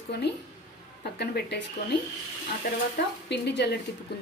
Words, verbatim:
కొని పక్కన పెట్టేసుకొని ఆ తర్వాత పిండి జల్లెడ తిప్పుకుందాం.